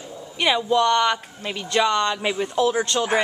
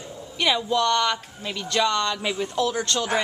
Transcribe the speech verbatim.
you know, walk, maybe jog, maybe with older children.